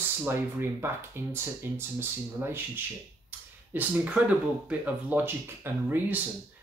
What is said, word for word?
slavery and back into intimacy and relationship. It's an incredible bit of logic and reason